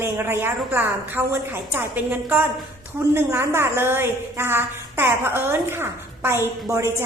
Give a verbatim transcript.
เล็งระยะลุกลามเข้าเงื่อนไขจ่ายเป็นเงินก้อนทุนหนึ่งล้านบาทเลยนะคะแต่เผอิญค่ะไปบริจาค